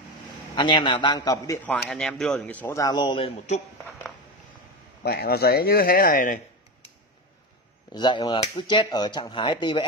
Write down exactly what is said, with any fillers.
Anh em nào đang cầm cái điện thoại, anh em đưa cái số Zalo lên một chút. Vẽ nó giấy như thế này này. Dạy mà cứ chết ở trạng thái tê bê ét